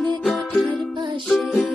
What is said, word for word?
নেই কথার পাশে।